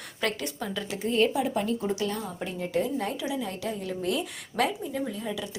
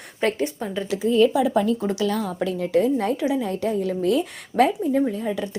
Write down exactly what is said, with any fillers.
practice பண்ணுறதுக்கு ஏற்பாடு பண்ணி கொடுக்கலாம் அப்படின்னுட்டு நைட்டோட நைட்டாக எழும்பி பேட்மிண்டன் விளையாடுறதுக்கு